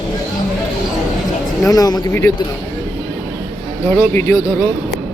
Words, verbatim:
না না আমাকে ভিডিও তো না ধরো ভিডিও ধরো